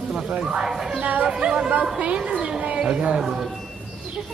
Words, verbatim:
to my face. No, if you want both pandas in there. Okay, but